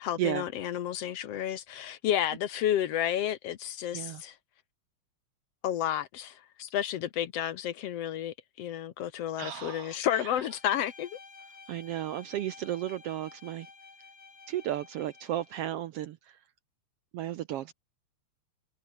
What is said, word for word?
helping Yeah. out animal sanctuaries. Yeah, the food, right? It's Yeah. just a lot, especially the big dogs, they can really, you know, go through a lot of food in a short amount of time. I know. I'm so used to the little dogs. My two dogs are like twelve pounds, and my other dog's